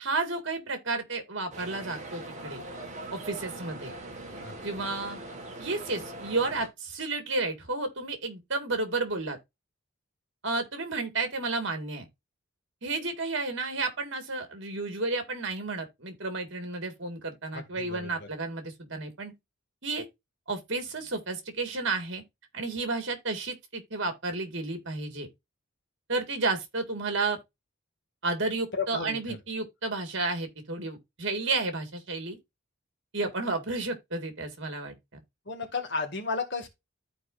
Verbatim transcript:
हा जो काही प्रकार ते वापरला जातो तिकडे ऑफिसेसमध्ये किंवा yes, yes, you R absolutely right. हो, हो, तुम्ही एकदम बरोबर बोललात. अ, तुम्ही म्हणताय ते मला मान्य आहे. हे जे काही आहे ना, हे आपण असं युजुअली आपण नाही म्हणत मित्र-मैत्रिणींमध्ये फोन करताना किंवा अगदी इव्हन बरोबर. नातलगांमध्ये सुद्धा नाही. पण ही एक ऑफिसचं सोफिस्टिकेशन आहे आणि ही भाषा तशीच तिथे वापरली गेली पाहिजे. तर ती जास्त तुम्हाला आदरयुक्त आणि प्रभावी ठरते. भीतीयुक्त भाषा आहे ती थोडी शैली आहे, भाषा शैली. ती आपण वापरू शकतो तिथे असं मला वाटतं. हो ना, कारण आधी मला कसं